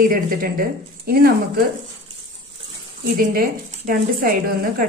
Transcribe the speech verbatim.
ചെയ്തെടുത്തിട്ടുണ്ട്. ഇനി നമുക്ക് ഇതിന്റെ രണ്ട് സൈഡും ഒന്ന് കട്ട്